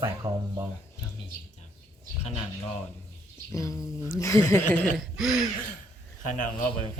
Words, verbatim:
ใส่คองบอลจะมีจังขนาดรออยู่ขนาดรอเบอร์